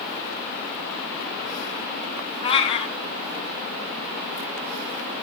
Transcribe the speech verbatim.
(no speech)